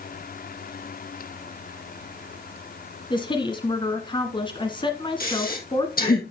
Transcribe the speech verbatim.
This hideous murder accomplished, I set myself forthwith